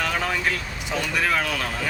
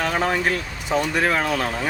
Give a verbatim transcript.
ആകണമെങ്കിൽ സൗന്ദര്യം വേണമെന്നാണ്.